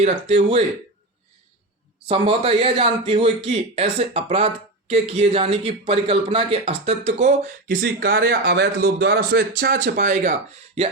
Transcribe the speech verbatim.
रखते हुए, संभवतः यह जानते हुए कि ऐसे अपराध के किए जाने की परिकल्पना के अस्तित्व को किसी कार्य अवैध लोभ द्वारा स्वेच्छा छिपाएगा या